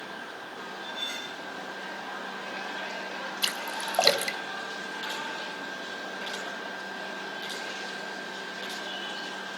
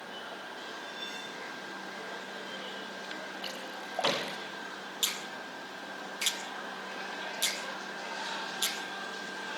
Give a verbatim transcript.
(no speech)